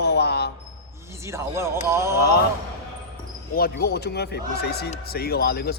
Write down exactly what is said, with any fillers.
我話二字頭啊！我講，我話如果我中央肥胖死先死嘅話，你應該。